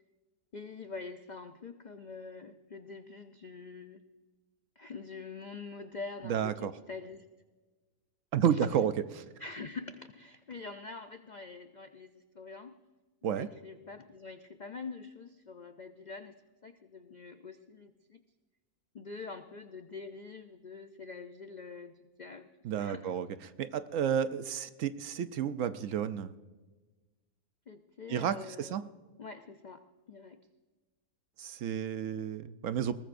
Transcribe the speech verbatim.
et ils voyaient ça un peu comme, heu, le début du du monde moderne, un peu D'accord. capitaliste. Ah oui, d'accord, OK. Mais il y en a en fait dans les dans les historiens, ils Ouais. écrivent pas ils ont écrit pas mal de choses sur, heu, Babylone et c'est pour ça que c'est devenu aussi mythique, de un peu de dérive, de c'est la ville, heu, du diable, tout ça. D'accord, OK. Mais at heu, c'était c'était où Babylone? C'était, Irak, c'est heu ça? ouais, c'est ça, Irak. C'est ouais, Méso